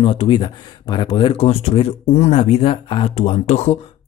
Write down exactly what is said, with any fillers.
a tu vida, para poder construir una vida a tu antojo